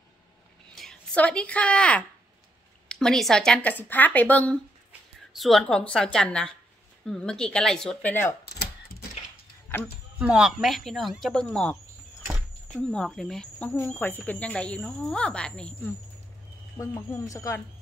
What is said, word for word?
สวัสดีค่ะมื้อนี้สาวจันกับสิพาไปเบิ่งสวนของสาวจันนะอืมเมื่อกี้ก็ไล่สดไปแล้วอันหมอกไหมพี่น้องจะเบิ่งหมอกหมอกเลยไหมมังหุงข่อยสิเป็นจังไดอีกเนาะบาดนี่อืมเบิ่งมังหุงซะก่อน